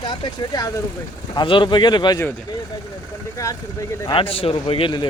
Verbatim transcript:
अपेक्षा होते हजार रुपये हजार रुपये गेले पाहिजे होते, पण ते काय आठशे रुपये गेले. आठशे रुपये गेलेले